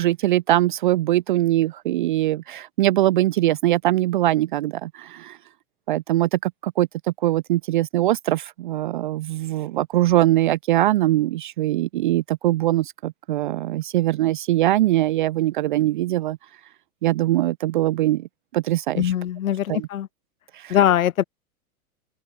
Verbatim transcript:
жителей там, свой быт у них, и мне было бы интересно. Я там не была никогда. Поэтому это как какой-то такой вот интересный остров, э, в окружённый океаном. Ещё и и такой бонус, как, э, северное сияние. Я его никогда не видела. Я думаю, это было бы и потрясающе, Мгм. потому что Наверняка. Да, это